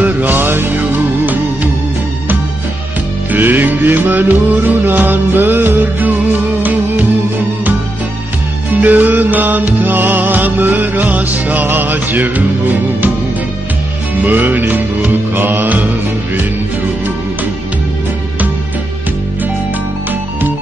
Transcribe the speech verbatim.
Rayu tinggi menurunan merdu dengan tak merasa jemu menimbulkan rindu.